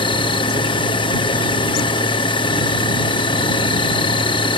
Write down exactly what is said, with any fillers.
(no speech)